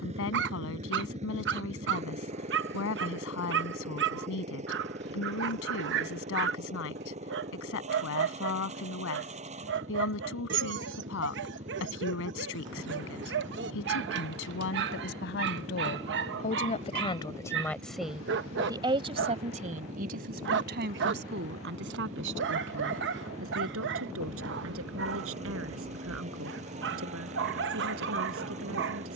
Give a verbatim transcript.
Then followed years of military service, wherever his hireling sword was needed, and the room too was as dark as night, except where, far off in the west, beyond the tall trees of the park, a few red streaks lingered. He took him to one that was behind the door, holding up the candle that he might see. At the age of seventeen, Edith was brought home from school and established at Luckenough as the adopted daughter and acknowledged heiress of her uncle, Mortimer, who had at last given over into